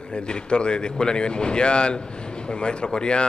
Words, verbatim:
el director de, de escuela a nivel mundial, con el maestro coreano.